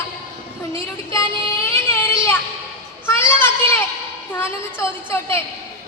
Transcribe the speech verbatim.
കണ്ണീരുടിക്കാനേ നേരില്ല. അല്ല വക്കീലേ, ഞാനൊന്ന് ചോദിച്ചോട്ടെ,